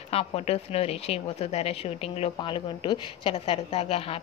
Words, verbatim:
ఆ ఫొటోస్లో రిషి వసుధర షూటింగ్లో పాల్గొంటూ చాలా సరదాగా హ్యాపీ